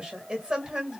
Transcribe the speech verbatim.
It's sometimes